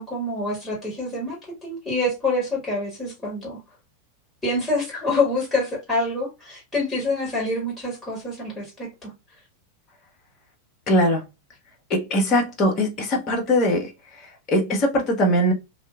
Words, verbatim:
como estrategias de marketing, y es por eso que a veces cuando piensas o buscas algo, te empiezan a salir muchas cosas al respecto. Claro, e exacto, e esa parte de e esa parte también